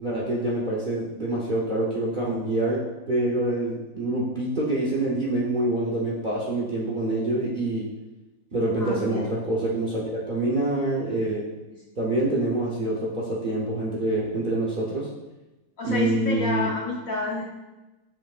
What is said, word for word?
La verdad que ya me parece demasiado caro, quiero cambiar, pero el grupito que hice en el gym es muy bueno, también paso mi tiempo con ellos y de repente Ah, hacemos bien. otra cosa como salir a caminar. Eh, también tenemos así otros pasatiempos entre, entre nosotros. O sea, hiciste ya y amistades